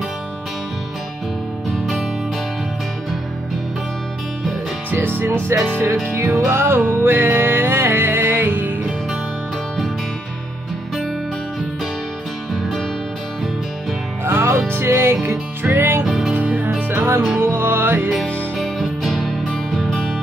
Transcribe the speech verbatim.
Distance that took you away. I'll take a drink because I'm wise.